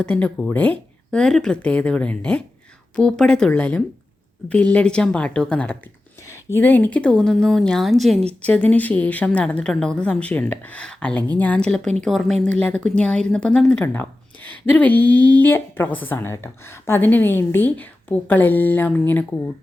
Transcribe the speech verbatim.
ത്തിൻ്റെ കൂടെ വേറൊരു പ്രത്യേകത കൂടെ ഉണ്ട്. പൂപ്പടത്തുള്ളലും വില്ലടിച്ചാൻ പാട്ടുമൊക്കെ നടത്തി. ഇത് എനിക്ക് തോന്നുന്നു ഞാൻ ജനിച്ചതിന് ശേഷം നടന്നിട്ടുണ്ടോ എന്ന് സംശയമുണ്ട്. അല്ലെങ്കിൽ ഞാൻ ചിലപ്പോൾ എനിക്ക് ഓർമ്മയൊന്നും ഇല്ലാതെ കുഞ്ഞായിരുന്നപ്പോൾ നടന്നിട്ടുണ്ടാവും. ഇതൊരു വലിയ പ്രോസസ്സാണ് കേട്ടോ. അപ്പോൾ അതിന് വേണ്ടി പൂക്കളെല്ലാം ഇങ്ങനെ കൂട്ടി